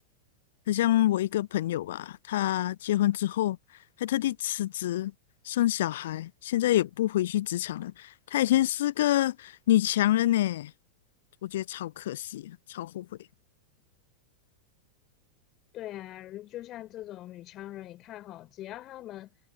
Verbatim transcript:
好像我一个朋友吧，他结婚之后还特地辞职生小孩，现在也不回去职场了。她以前是个女强人呢，我觉得超可惜，超后悔。对啊，就像这种女强人，你看哈，只要她们